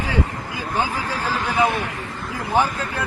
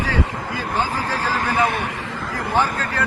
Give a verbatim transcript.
ఈ కాన్సన్ట్రేట్ వెళ్ళిపోయినావు ఈ మార్కెట్